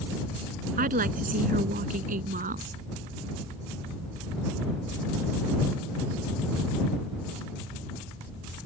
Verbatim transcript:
I'd like to see her walking eight miles.